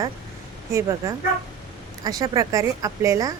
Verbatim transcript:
हे बघा, अशा प्रकारे आपल्याला